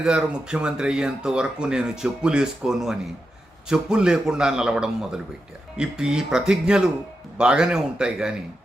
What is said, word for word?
గారు ముఖ్యమంత్రి అయ్యేంత వరకు నేను చెప్పులు వేసుకోను అని చెప్పులు లేకుండా నలవడం మొదలుపెట్టారు. ఈ ఈ ప్రతిజ్ఞలు బాగానే ఉంటాయి కానీ